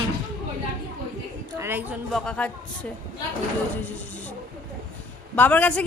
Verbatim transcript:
আর একজন বকা খাচ্ছে। বাবার কাছে